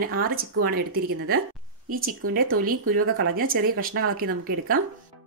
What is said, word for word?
ആറ് ചിക്കുവാണ് എടുത്തിരിക്കുന്നത്. ഈ ചിക്കുവിൻ്റെ തൊലി കുരുവൊക്കെ കളഞ്ഞ് ചെറിയ കഷ്ണങ്ങളാക്കി നമുക്ക് എടുക്കാം.